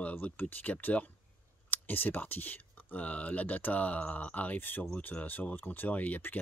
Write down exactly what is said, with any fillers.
euh, votre petit capteur et c'est parti. Euh, la data arrive sur votre, sur votre compteur et il n'y a plus qu'à